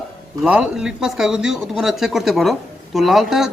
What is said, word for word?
লাল litmus কাগজ দিয়ে তোমরা চেক করতে পারো। তো লালটা